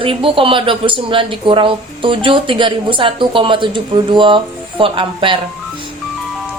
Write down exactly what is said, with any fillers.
seribu koma dua puluh sembilan dikurang tujuh, tiga ribu satu koma tujuh puluh dua volt ampere.